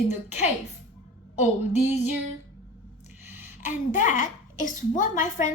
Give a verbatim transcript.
in a cave all these years. And that is what my friend